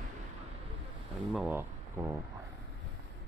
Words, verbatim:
今はこの